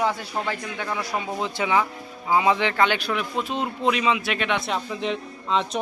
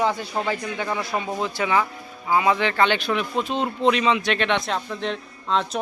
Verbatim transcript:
আছে সব আইটেম দেখানো সম্ভব হচ্ছে না। আমাদের কালেকশনে প্রচুর পরিমাণ জ্যাকেট আছে, আপনাদের